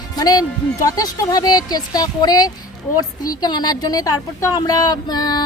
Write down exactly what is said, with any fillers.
মানে যথেষ্টভাবে চেষ্টা করে ওর স্ত্রীকে আনার জন্য। তারপর তো আমরা